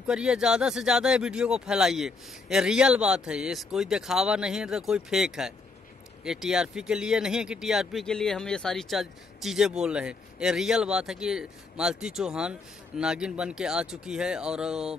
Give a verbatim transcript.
करिए, ज़्यादा से ज़्यादा ये वीडियो को फैलाइए। ये रियल बात है, ये कोई दिखावा नहीं है, तो कोई फेक है। ये टीआरपी के लिए नहीं है कि टीआरपी के लिए हम ये सारी चीज़ें बोल रहे हैं। ये रियल बात है कि मालती चौहान नागिन बन के आ चुकी है और